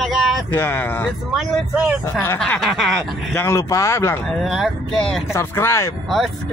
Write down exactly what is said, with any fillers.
guys. Ya. It's my Jangan lupa bilang. Oke. Okay. Subscribe. Oh,